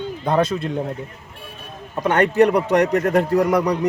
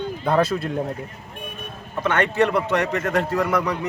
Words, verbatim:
धाराशिव जिल्ह्यामध्ये. आपण I P L बघतो, आय पी एलच्या धर्तीवर मग मग मी